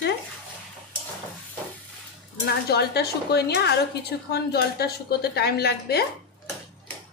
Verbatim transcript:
না জলটা শুকোয় নিয়ে আরো কিছুক্ষণ জলটা শুকোতে টাইম লাগবে।